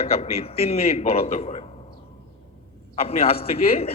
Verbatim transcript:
আপনি তিন মিনিট বরাদ্দ করেন। আপনি আজ থেকে